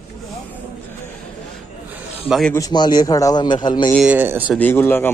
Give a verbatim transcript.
बाकी कुछ माल ये खड़ा हुआ है, मेरे ख्याल में ये सदीकुल्लाह का